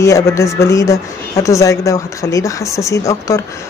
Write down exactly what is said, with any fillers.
بالنسبه لينا هتزعجنا وهتخلينا حساسين اكتر